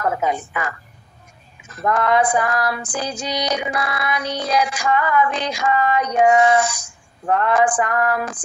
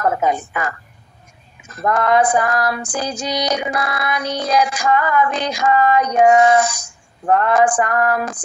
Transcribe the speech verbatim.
పలకాలి. వాసాంసి జీర్ణాని యథా విహాయ వాసాంసి